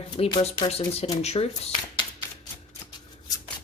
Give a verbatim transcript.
Libra's person's hidden truths.